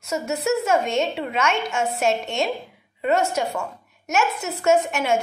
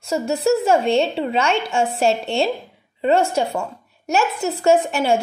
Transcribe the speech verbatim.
So this is the way to write a set in roster form. Let's discuss another